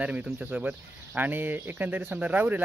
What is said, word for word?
मी तुमच्यासोबत आणि एकंदरीत समजा राहुरीला